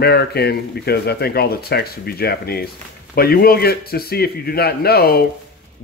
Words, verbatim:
American because I think all the text would be Japanese. But you will get to see, if you do not know,